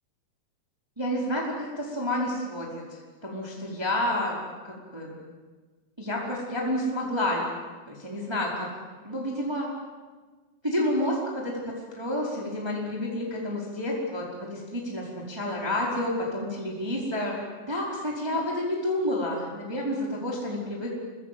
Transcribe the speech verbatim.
Я не знаю, как это с ума не сводит, потому что я как бы я просто я бы не смогла. То есть я не знаю, как ну, видимо видимо, мозг под это подстроился, видимо, они привыкли к этому с детства. Вот вот действительно сначала радио, потом телевизор. Да, кстати, я об этом не думала. Наверно, из-за того, что они привык